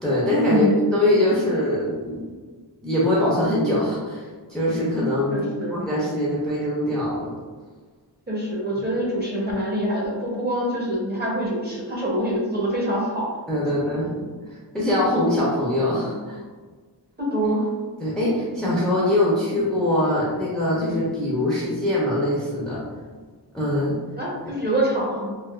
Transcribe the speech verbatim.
对，但是感觉东西就是也不会保存很久，就是可能过一段时间就被扔掉了。确实，我觉得那个主持人还蛮厉害的，不不光就是你还会主持，他手工也做得非常好。对对对，而且要哄小朋友。是的，对，哎，小时候你有去过那个就是比如世界吗？类似的，嗯，哎，就是游乐场吗？